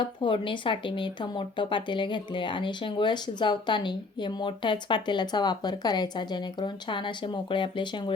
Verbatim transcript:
फोडणीसाठी मी इथं मोठं पातेलं घेतले आणि शेंगुळे शिजवताना हे मोठ्याच पातेल्याचा वापर करायचा जेणेकरून छान असे मोकळे आपले शेंगुळे